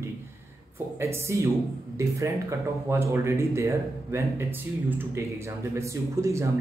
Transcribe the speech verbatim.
For H C U, different cutoff was already there when H C U used to take exam. जब H C U खुद exam